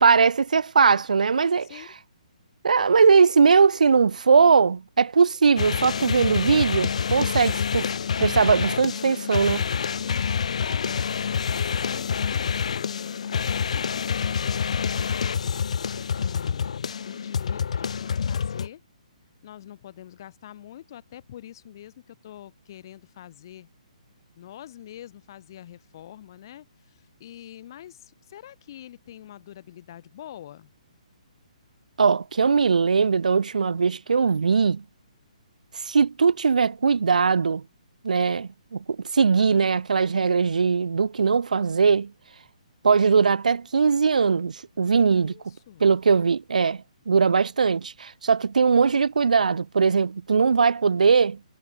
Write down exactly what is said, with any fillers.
Parece ser fácil, né? Mas é, é, mas é isso, mesmo se não for, é possível. Só tu vendo o vídeo, consegue prestar bastante atenção, né? Nós não podemos gastar muito, até por isso mesmo que eu estou querendo fazer, nós mesmos fazer a reforma, né? E, mas será que ele tem uma durabilidade boa? Ó, que eu me lembro da última vez que eu vi, se tu tiver cuidado, né, seguir, né, aquelas regras de, do que não fazer, pode durar até quinze anos o vinílico, Isso. pelo que eu vi. É, dura bastante. Só que tem um monte de cuidado. Por exemplo, tu não vai poder